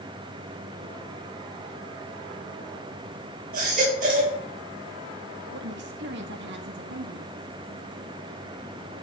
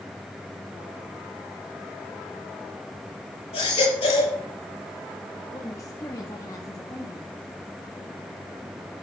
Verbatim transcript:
An experience enhances opinion.